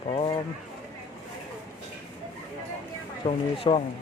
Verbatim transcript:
พร้อมช่วงนี้ช่วง